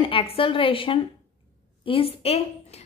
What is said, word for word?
acceleration is a.